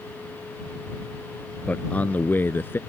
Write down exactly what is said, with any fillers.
But on the way, the